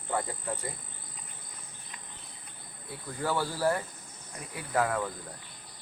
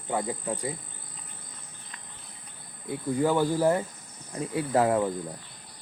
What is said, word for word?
प्राजक्ताचे, एक उजव्या बाजूला आहे आणि एक डाव्या बाजूला आहे.